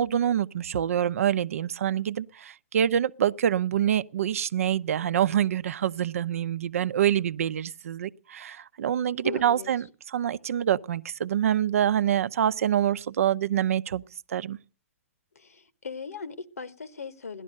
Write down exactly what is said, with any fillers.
olduğunu unutmuş oluyorum, öyle diyeyim sana. Hani, gidip geri dönüp bakıyorum, bu ne bu iş neydi? Hani, ona göre hazırlanayım gibi. Hani, öyle bir belirsizlik. Hani, onunla ilgili biraz hem Olabilir. sana içimi dökmek istedim hem de, hani, tavsiyen olursa da dinlemeyi çok isterim. Eee, yani, ilk başta şey söylemek